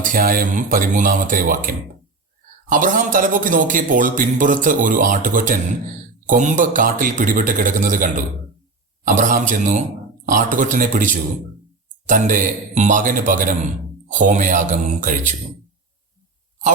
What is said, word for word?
അധ്യായം പതിമൂന്നാമത്തെ വാക്യം. അബ്രഹാം തലപൊക്കി നോക്കിയപ്പോൾ പിൻപുറത്ത് ഒരു ആട്ടുകൊറ്റൻ കൊമ്പ് കാട്ടിൽ പിടിപെട്ട് കിടക്കുന്നത് കണ്ടു. അബ്രഹാം ചെന്നു ആട്ടുകൊറ്റനെ പിടിച്ചു, തൻ്റെ മകന് പകരം ഹോമയാഗം കഴിച്ചു.